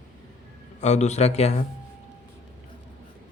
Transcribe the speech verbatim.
और दूसरा क्या है,